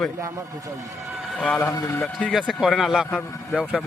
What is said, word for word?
আলহামদুলিল্লাহ, ঠিক আছে, করেন, আল্লাহ আপনার ব্যবসা